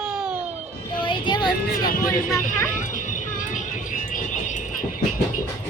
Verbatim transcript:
তো এই যে হচ্ছে গোল মাখা।